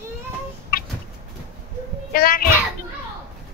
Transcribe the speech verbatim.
Dengan